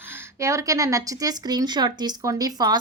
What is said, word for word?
ఎవరికైనా నచ్చితే screen shot తీసుకోండి. ఫాస్ట్